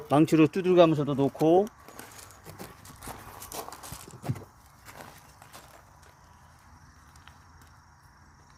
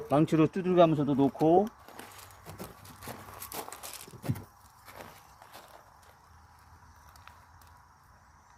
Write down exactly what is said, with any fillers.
망치로 두들가면서도 놓고,